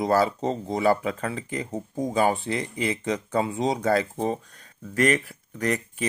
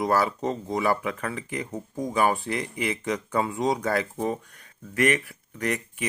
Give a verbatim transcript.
गुरुवार को गोला प्रखंड के हुप्पू गांव से एक कमजोर गाय को देख रेख के